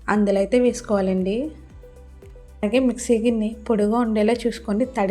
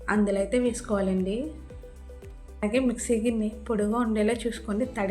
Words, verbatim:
అందులో అయితే వేసుకోవాలండి. అలాగే మిక్సీ గిన్నె పొడిగా ఉండేలా చూసుకొని తడి